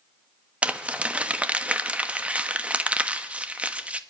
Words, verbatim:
(no speech)